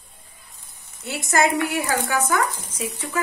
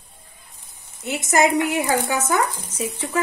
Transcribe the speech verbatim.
एक साइड में ये हल्का सा सेक चुका